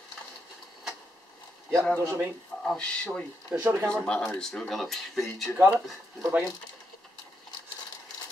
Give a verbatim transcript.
Yep, um, does it me? I'll show you. Show the camera. Doesn't matter, he's still gonna beat you. Got it? Put it back in.